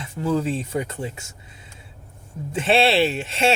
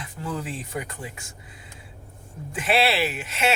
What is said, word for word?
movie for clicks. Hey, hey.